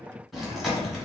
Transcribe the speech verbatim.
(no speech)